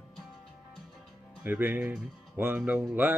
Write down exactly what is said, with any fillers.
E bene, quando un